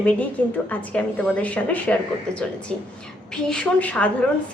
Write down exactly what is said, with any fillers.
Remedy কিন্তু আজকে আমি তোমাদের সঙ্গে শেয়ার করতে চলেছি। ভীষণ সাধারণ